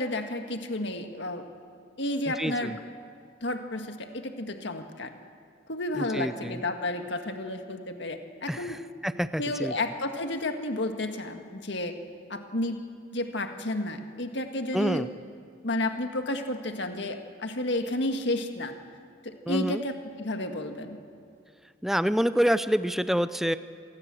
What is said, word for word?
দেখার কিছু নেই। অ এই যে জি, আপনার জি। থট প্রসেস টা এটা কিন্তু চমৎকার। খুবই ভালো জি, লাগছে জি। কিন্তু আপনার এই কথাগুলো শুনতে পেরে। এখন কেউ জি, জি। এক কথায় যদি আপনি বলতে চান যে আপনি যে পারছেন না, এটাকে যদি হুম। মানে আপনি প্রকাশ করতে চান যে আসলে এখানেই শেষ না। তো হু, হু। এইটাকে আপনি কিভাবে বলবেন? না আমি মনে করি আসলে বিষয়টা হচ্ছে